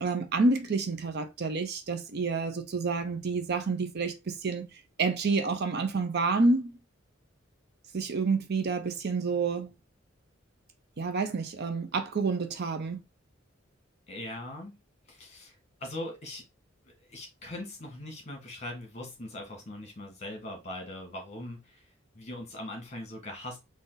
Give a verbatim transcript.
ähm, angeglichen charakterlich, dass ihr sozusagen die Sachen, die vielleicht bisschen edgy auch am Anfang waren, sich irgendwie da bisschen so, ja, weiß nicht, ähm, abgerundet haben? Ja, also ich ich könnte es noch nicht mal beschreiben. Wir wussten es einfach noch nicht mal selber beide, warum wir uns am Anfang so gehasst